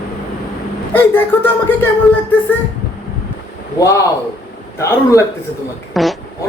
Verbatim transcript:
এই দেখো তো আমাকে কেমন লাগতেছে। ওয়াও, দারুণ লাগতেছে তোমাকে।